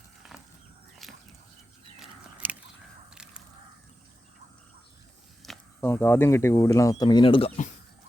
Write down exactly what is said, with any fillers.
നമുക്ക് ആദ്യം കിട്ടിയ കൂടിൽ മൊത്തം മീനെടുക്കാം.